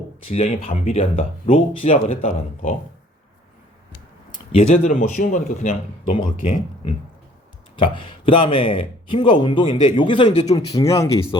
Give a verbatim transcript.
질량이 반비례한다로 시작을 했다라는 거. 예제들은 뭐 쉬운 거니까 그냥 넘어갈게. 음. 자, 그 다음에 힘과 운동인데 여기서 이제 좀 중요한 게 있어.